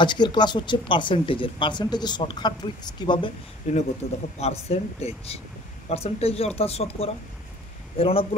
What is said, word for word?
আজকের ক্লাস হচ্ছে পার্সেন্টেজের পার্সেন্টেজের shortcut tricks কীভাবে নির্ণয় করতে। দেখো পার্সেন্টেজ পার্সেন্টেজ অর্থাৎ শতকরা, এর অনেকগুলো